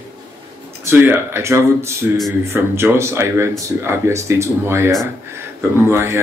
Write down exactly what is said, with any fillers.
So yeah, I traveled to from Jos. I went to Abia State, Umuahia. From Umuahia,